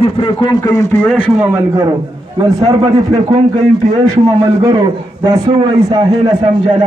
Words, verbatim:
پریکوم کوم پیښو ملګرو ول سر په پریکوم کوم پیښو ملګرو دا سو وای ساحل سم جلا